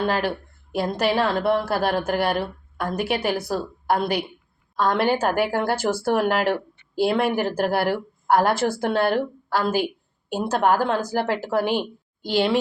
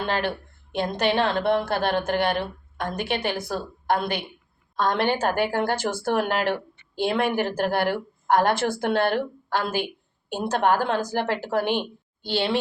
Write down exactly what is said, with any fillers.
అన్నాడు. ఎంతైనా అనుభవం కదా రుద్రగారు, అందుకే తెలుసు అంది. ఆమెనే తదేకంగా చూస్తూ ఉన్నాడు. ఏమైంది రుద్రగారు, అలా చూస్తున్నారు అంది. ఇంత బాధ మనసులో పెట్టుకొని ఏమీ